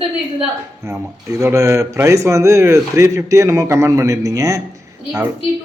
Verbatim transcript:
ஆமாம், இதோட ப்ரைஸ் வந்து த்ரீ ஃபிஃப்டியே நம்ம கமெண்ட் பண்ணியிருந்தீங்க.